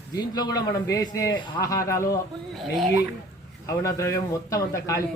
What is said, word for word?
దీంట్లో కూడా మనం వేసే ఆహారాలు, నెయ్యి, సవణ ద్రవ్యం మొత్తం అంతా కాలి